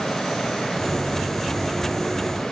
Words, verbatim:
(no speech)